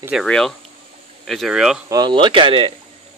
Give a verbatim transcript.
Is it real? Is it real? Well, look at it.